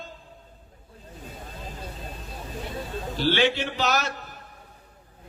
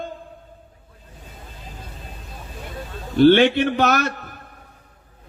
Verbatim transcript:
लेकिन बात